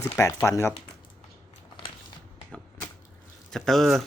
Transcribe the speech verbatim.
สิบแปดฟันครับชัตเตอร์